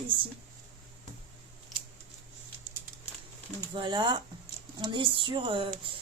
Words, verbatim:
ici. Donc voilà, on est sur euh,